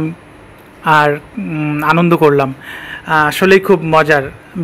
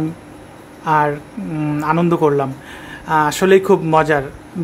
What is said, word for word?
আর আনন্দ করলাম। আসলেই খুব মজার।